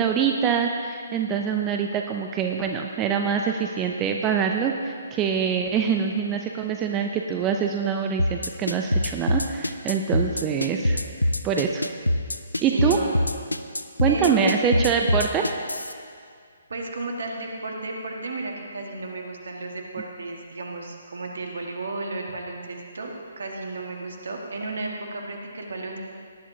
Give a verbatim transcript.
horita, entonces una horita como que, bueno, era más eficiente pagarlo que en un gimnasio convencional que tú haces una hora y sientes que no has hecho nada. Entonces, por eso. ¿Y tú? Cuéntame, ¿has hecho deporte? Pues como tal deporte, deporte, mira que casi no me gustan los deportes, digamos, como el del voleibol o el baloncesto, casi no me gustó. En una época practiqué el baloncesto